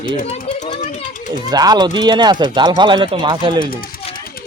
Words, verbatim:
জাল ওদিকে এনে আছে, জাল ফালাইলে তো মাছ এলে